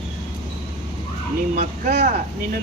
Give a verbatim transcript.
ನಿಮ್ಮ ಅಕ್ಕ ನಿನ್ನ